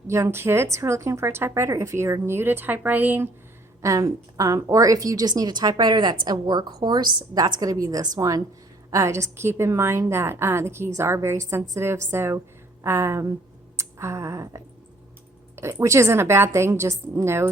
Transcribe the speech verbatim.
young kids who are looking for a typewriter, if you're new to typewriting, um, um, or if you just need a typewriter that's a workhorse, that's going to be this one. Uh, just keep in mind that uh, the keys are very sensitive, so um, uh, which isn't a bad thing. Just know